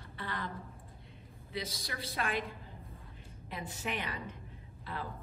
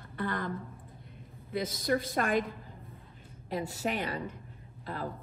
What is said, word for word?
Um, this Surfside and Sand uh,